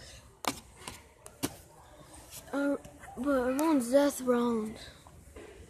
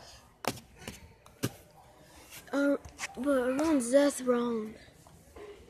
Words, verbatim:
Uh, but I want Zeth round.